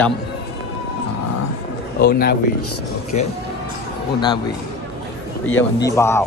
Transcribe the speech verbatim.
Chậm. Uh, Onavi, ok. Onavi. Bây giờ mình đi vào.